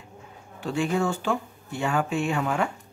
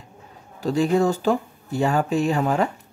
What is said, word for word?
तो देखिए दोस्तों, यहाँ पे ये हमारा